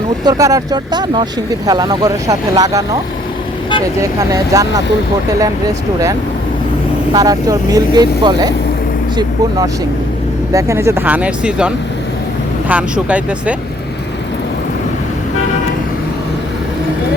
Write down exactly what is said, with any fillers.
উত্তর কারারচরটা নরসিংদী ভেলানগরের সাথে লাগানো। এই যে এখানে জান্নাতুল hotel and restaurant, Kararchar mill gate বলে, শিবপুর নরসিংদী। দেখেন এই যে ধানের সিজন, ধান শুকাইতেছে।